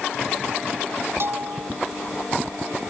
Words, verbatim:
(no speech)